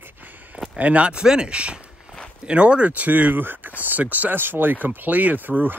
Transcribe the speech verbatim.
and not finish. In order to successfully complete a through